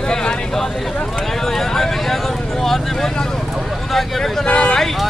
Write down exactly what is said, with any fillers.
भाई